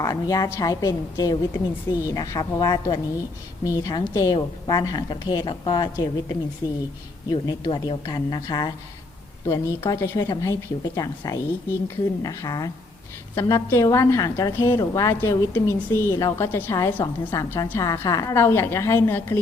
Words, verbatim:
อนุญาตใช้เป็นเจลวิตามินซีนะคะเพราะว่าตัวนี้มีทั้งเจลว่านหางจระเข้แล้วก็เจลวิตามินซีอยู่ในตัวเดียวกันนะคะตัวนี้ก็จะช่วยทำให้ผิวกระจ่างใสยิ่งขึ้นนะคะสำหรับเจลว่านหางจระเข้หรือว่าเจลวิตามินซีเราก็จะใช้ สองถึงสาม ช้อนชาค่ะถ้าเราอยากจะให้เนื้อครีม